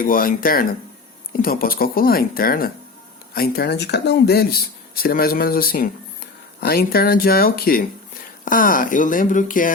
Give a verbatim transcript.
igual à interna? Então eu posso calcular a interna, a interna de cada um deles. Seria mais ou menos assim. A interna de A é o quê? Ah, eu lembro que é